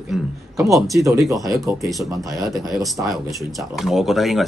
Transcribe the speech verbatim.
嗯，咁我唔知道呢個係一個技術問題啊，定係一個 style 嘅選擇咯。我覺得應該係